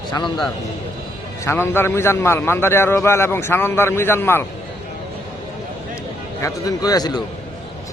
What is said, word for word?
সানন্দার সানন্দার মিজান মাল, মান্দারিয়া রোবেল এবং সানন্দার মিজান মাল। এতদিন কই আছিল